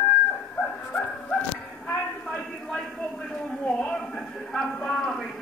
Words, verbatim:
And my delightful little ward, a Barbie.